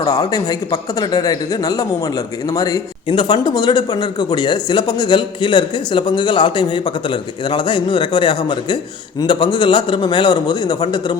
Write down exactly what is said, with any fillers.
All time haiku பக்கத்தில் trade ஆகிட்டு இருக்குது, நல்ல மூவ்மெண்ட்டில் இருக்குது. இந்த மாதிரி இந்த ஃபண்டு முதலீடு பண்ணிருக்கக்கூடிய சில பங்குகள் கீழே இருக்குது, சில பங்குகள் ஆல் டைம் ஹை பக்கத்தில் இருக்குது. இதனால தான் இன்னும் ரெக்கவரி ஆகாமல் இருக்குது. இந்த பங்குகள்லாம் திரும்ப மேலே வரும்போது இந்த ஃபண்டு திரும்ப